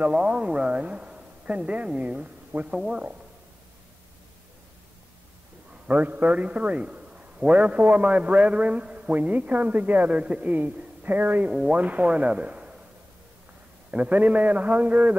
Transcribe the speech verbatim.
the long run, condemn you with the world. Verse thirty-three, wherefore, my brethren, when ye come together to eat, tarry one for another. And if any man hunger,